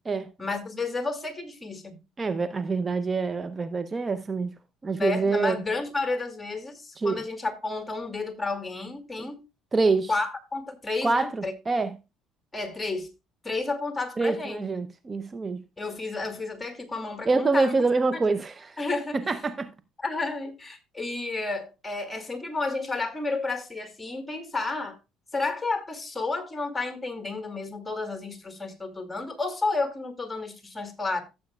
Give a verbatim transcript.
É, Mas às vezes é você que é difícil, é, ve- a verdade é, a verdade é essa mesmo. Às vezes né? Na ma- é grande maioria das vezes, quando a de gente aponta um dedo para alguém, tem três, quatro aponta três, né? quatro, Três, é, é, três. Três apontados pra três pra gente. gente, isso mesmo. Eu fiz, eu fiz até aqui com a mão para Eu contar. também fiz a mesma coisa. E é, é sempre bom a gente olhar primeiro para si assim e pensar: será que é a pessoa que não está entendendo mesmo todas as instruções que eu estou dando? Ou sou eu que não estou dando instruções claras?